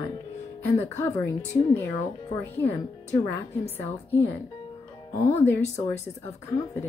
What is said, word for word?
and the covering too narrow for him to wrap himself in. All their sources of confidence